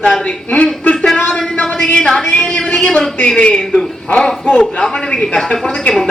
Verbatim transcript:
ದುಷ್ಟನಾದ ನಿನ್ನ ಮನೆಗೆ ನಾನೇ ಇಲ್ಲಿವರೆಗೆ ಬರುತ್ತೇನೆ ಎಂದು ಬ್ರಾಹ್ಮಣರಿಗೆ ಕಷ್ಟ ಕೊಡೋದಕ್ಕೆ ಮುಂದೆ